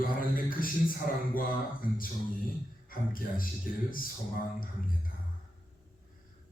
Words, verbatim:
하나님의 크신 사랑과 은총이 함께 하시길 소망합니다.